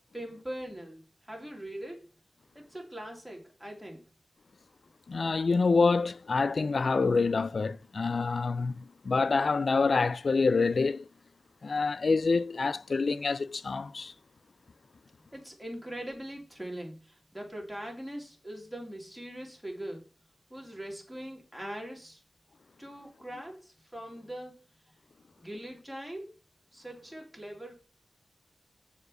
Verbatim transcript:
Pimpernel. Have you read it? It's a classic, I think. Uh, you know what? I think I have read of it, um, but I have never actually read it. Uh, is it as thrilling as it sounds? It's incredibly thrilling. The protagonist is the mysterious figure who's rescuing aristocrats from the guillotine. Such a clever